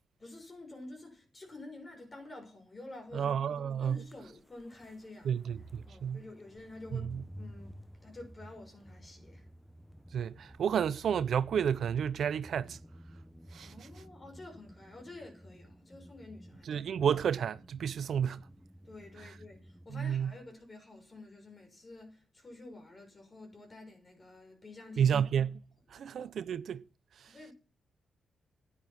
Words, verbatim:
不是送终，就是就可能你们俩就当不了朋友了，或者分手分开这样。对对对，是。就有有些人他就会，嗯，他就不要我送他鞋。对我可能送的比较贵的，可能就是 Jellycat。哦哦，这个很可爱，哦，这个也可以哦，这个送给女生。这是英国特产，就必须送的。对对对，我发现还有一个特别好送的，就是每次出去玩了之后，多带点那个冰箱贴。冰箱贴。对对对。